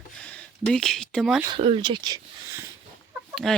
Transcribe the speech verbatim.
büyük ihtimal ölecek. Yani